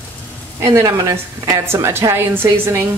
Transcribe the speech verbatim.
And then I'm going to add some Italian seasoning.